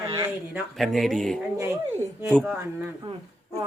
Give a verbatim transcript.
แผ่นใหญ่ดีเนาะแผ่นใหญ่ดีแผ่นใหญ่ใหญ่ก็อันนั้น